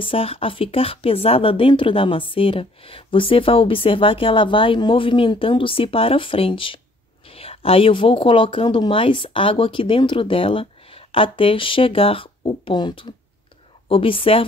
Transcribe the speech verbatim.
começar a ficar pesada dentro da macieira, você vai observar que ela vai movimentando-se para frente. Aí eu vou colocando mais água aqui dentro dela até chegar o ponto. Observe